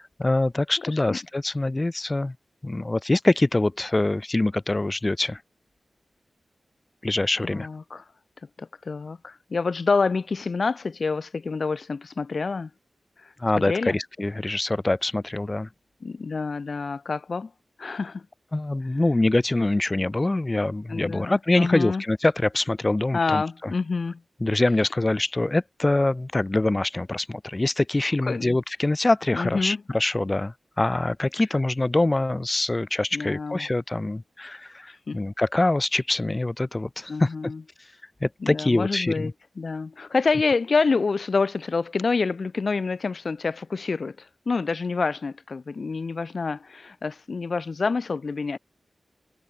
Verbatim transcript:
А, так что да, Хорошо. остается надеяться. М, у вас есть какие-то вот, э, фильмы, которые вы ждете в ближайшее время? Так, так так так. Я вот ждала "Микки семнадцать", я его с таким удовольствием посмотрела. А, да, это Смотрели? корейский режиссер, да, я посмотрел, да. Да, да. Как вам? А, ну, негативного ничего не было. Я я был Да. рад. Но я не ходил в Мгм. кинотеатр, я посмотрел дома, потому А, что мгм. друзья мне сказали, что это так, для домашнего просмотра. Есть такие фильмы, где Кон вот в кинотеатре хорош Мгм. хорошо, да, а какие-то можно дома с чашечкой Да. кофе, там, Хм. м, какао с чипсами, и вот это вот. Мгм. Это Да, такие вот может фильмы. быть, да. Хотя я я лю с удовольствием смотрела в кино. Я люблю кино именно тем, что он тя фокусирует. Ну, даже неважно, это как бы не не важна, э, с не важен замысел для меня.